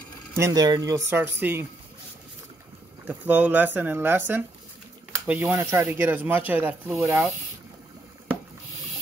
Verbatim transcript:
in there, and you'll start seeing the flow lessen and lessen. But you want to try to get as much of that fluid out